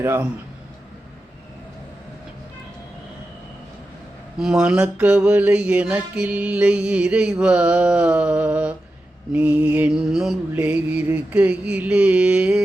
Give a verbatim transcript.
राम. மனக்கவலை எனக்கில்லை இறைவா, நீ என்னுள்ளே இருக்கையிலே